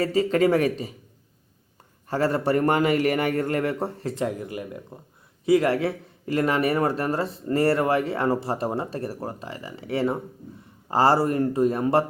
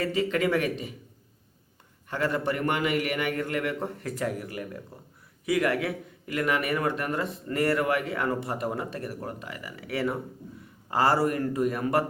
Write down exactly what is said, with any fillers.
ಐತಿ ಕಡಿಮೆ ಆಗೈತಿ, ಹಾಗಾದರೆ ಪರಿಮಾಣ ಇಲ್ಲಿ ಏನಾಗಿರಲೇಬೇಕು, ಹೆಚ್ಚಾಗಿರಲೇಬೇಕು. ಹೀಗಾಗಿ ಇಲ್ಲಿ ನಾನು ಏನು ಮಾಡ್ತೇನೆ ಅಂದರೆ ನೇರವಾಗಿ ಅನುಪಾತವನ್ನು ತೆಗೆದುಕೊಳ್ತಾ ಇದ್ದಾನೆ. ಏನು, ಆರು ಇಂಟು ಎಂಬತ್ತು